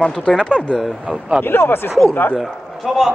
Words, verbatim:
Mam tutaj naprawdę... Adam, ile u was jest kurde?